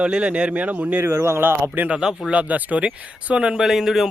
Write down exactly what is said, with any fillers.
வழியில் நேர்மையான முன்னேறி வருவாங்களா அப்படின்றதான் full of the story. So நண்பர்களே, இந்த வீடியோ